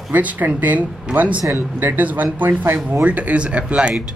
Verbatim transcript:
which contain one cell, that is one point five volt is applied